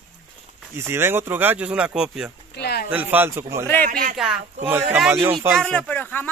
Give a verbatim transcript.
Y si ven otro gallo es una copia claro. del falso, como el, réplica. Como el camaleón falso. Pero jamás